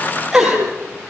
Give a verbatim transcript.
(no speech)